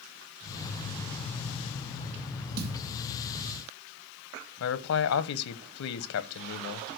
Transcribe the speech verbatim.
My reply, obviously, please, Captain Nemo.